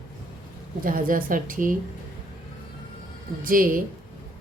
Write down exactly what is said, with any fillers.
जहाजासाठी जे